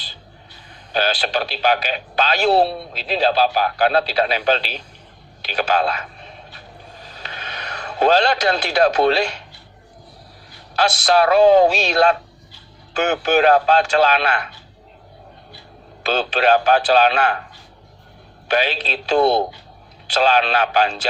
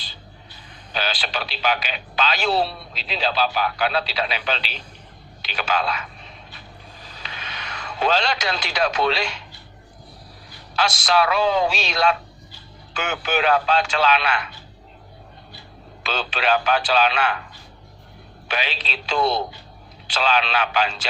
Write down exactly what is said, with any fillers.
eh, seperti pakai payung, ini tidak apa-apa karena tidak nempel di di kepala. Wala dan tidak boleh as-sarawilat, beberapa celana, beberapa celana, baik itu celana panjang